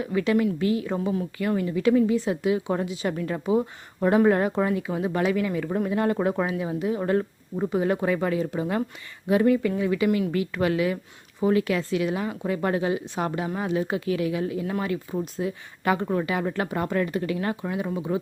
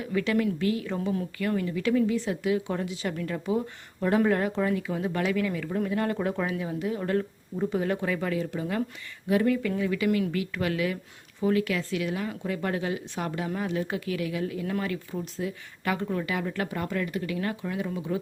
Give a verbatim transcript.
Vitamin B ரொம்ப முக்கியம். இந்த விட்டமின் பி சத்து குறைஞ்சிச்சு அப்படின்றப்போ உடம்புல குழந்தைக்கு வந்து பலவீனம் ஏற்படும். இதனால் கூட குழந்தை வந்து உடல் உறுப்புகளில் குறைபாடு ஏற்படுங்க. கர்ப்பிணி பெண்கள் vitamin B twelve, folic acid இதெல்லாம் குறைபாடுகள் சாப்பிடாமல் அதில் இருக்க கீரைகள், என்ன மாதிரி ஃப்ரூட்ஸு, டாக்டர் கூட டேப்லெட்லாம் ப்ராப்பராக எடுத்துக்கிட்டிங்கன்னா குழந்தை ரொம்ப க்ரோத்